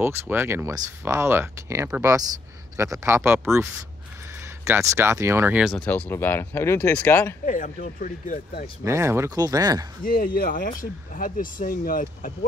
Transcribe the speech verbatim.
Volkswagen Westfalia camper bus. It's got the pop-up roof. Got Scott, the owner here, is gonna tell us a little about it. How are you doing today, Scott? Hey, I'm doing pretty good, thanks, man. Man, what a cool van. Yeah, yeah, I actually had this thing, uh, I bought